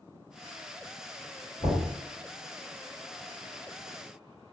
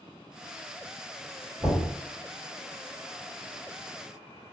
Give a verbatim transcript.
(no speech)